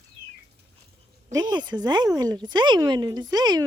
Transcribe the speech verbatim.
রে জয় মানুর জয় মানুর জয়